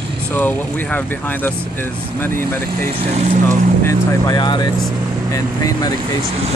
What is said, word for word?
So what we have behind us is many medications of antibiotics and pain medications